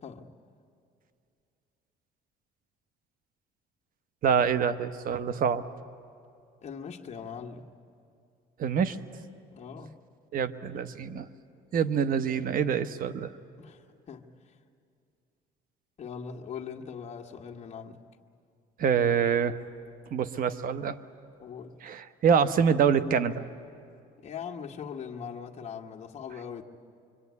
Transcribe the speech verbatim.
لا ايه ده، السؤال ده صعب. المشط يا معلم. المشت. اه. يا ابن اللذينة، يا ابن اللذينة، ايه ده، ايه السؤال ده؟ يلا قول انت بقى سؤال من عندك. آه بص بقى السؤال ده. قول. ايه عاصمة دولة كندا؟ يا عم شغل المعلومات العامة ده صعب أوي.